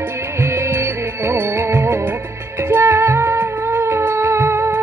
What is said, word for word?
(no speech)